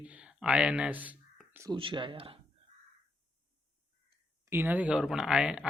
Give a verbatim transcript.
INS શું છે યાર એ નથી ખબર, પણ આઈ